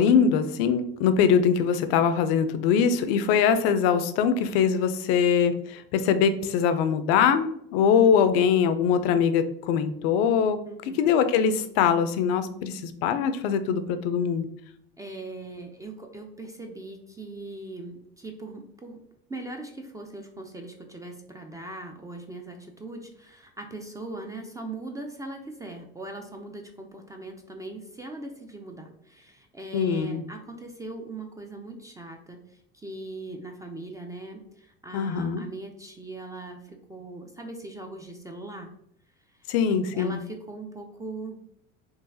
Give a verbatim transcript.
indo, assim, no período em que você estava fazendo tudo isso, e foi essa exaustão que fez você perceber que precisava mudar? Ou alguém, alguma outra amiga comentou? O que que deu aquele estalo, assim: "Nossa, preciso parar de fazer tudo para todo mundo"? Eh, eu co eu percebi que que por por melhores que fossem os conselhos que eu tivesse para dar ou as minhas atitudes, a pessoa, né, só muda se ela quiser, ou ela só muda de comportamento também se ela decidir mudar. Eh, Sim. aconteceu uma coisa muito chata que na família, né, a a Aham. minha tia, ela ficou sabe esses jogos de celular? Sim, Ela sim. ficou um pouco